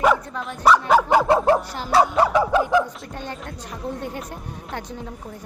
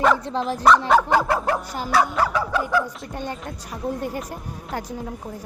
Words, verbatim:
হচ্ছে বাবা জীবন এখন সামনে হসপিটালে একটা ছাগল দেখেছে, তার জন্য এরকম করে